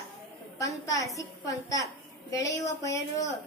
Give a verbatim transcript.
ಪಂಥ ಸಿಖ್ ಪಂಥ ಬೆಳೆಯುವ ಪೈರು